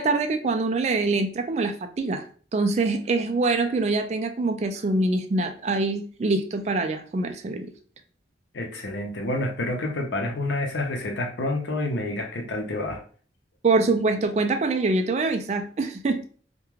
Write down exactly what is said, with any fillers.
tarde que cuando uno le, le entra como la fatiga. Entonces es bueno que uno ya tenga como que su mini snack ahí listo para ya comérselo listo. Excelente. Bueno, espero que prepares una de esas recetas pronto y me digas qué tal te va. Por supuesto, cuenta con ello, yo te voy a avisar.